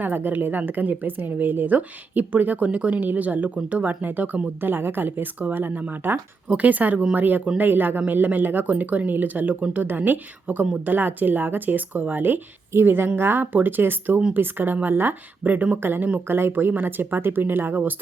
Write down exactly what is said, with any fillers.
నా దగ్గర లేదు, అందుకని చెప్పేసి నేను వేయలేదు. ఇప్పుడుగా కొన్ని కొన్ని నీళ్ళు జల్లుకుంటూ వాటిని అయితే ఒక ముద్దలాగా కలిపేసుకోవాలన్నమాట. ఒకేసారి గుమ్మరియకుండా ఇలాగ మెల్లమెల్లగా కొన్ని కొన్ని నీళ్ళు జల్లుకుంటూ దాన్ని ఒక ముద్దలా వచ్చేలాగా చేసుకోవాలి. ఈ విధంగా పొడి చేస్తూ పిసకడం వల్ల బ్రెడ్ ముక్కలని ముక్కలైపోయి మన చపాతీ పిండిలాగా వస్తుంది.